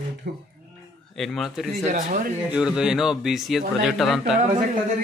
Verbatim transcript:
ಏನ್ ಮಾಡ್ತೀರಿ ಇವ್ರದ್ದು ಏನೋ ಬಿ ಸಿ ಎಸ್ ಪ್ರಾಜೆಕ್ಟ್ ಅದಂತ